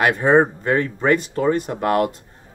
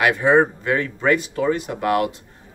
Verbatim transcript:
I've heard very brave stories about